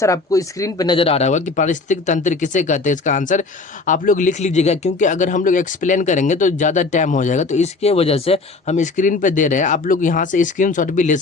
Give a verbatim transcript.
Sir आपको screen पर नज़र आ रहा होगा कि पारिस्थितिक तंत्र किसे कहते हैं। इसका आंसर आप लोग लिख लीजिएगा, क्योंकि अगर हम लोग एक्सप्लेन करेंगे तो ज़्यादा टाइम हो जाएगा, तो इसके वजह से हम स्क्रीन पे दे रहे हैं। आप लोग यहाँ से स्क्रीनशॉट भी ले